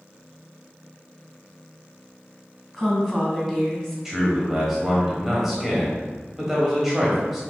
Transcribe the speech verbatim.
Come, father dears. True, the lad's line did not scan, but that was a trifling scan.